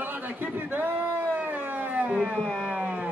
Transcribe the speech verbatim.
Da equipe dez!